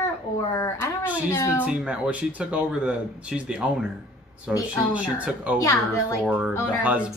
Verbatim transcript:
or I don't really she's know. She's the team. Well, she took over the. She's the owner, so the she owner. she took over yeah, the, like, for the husband.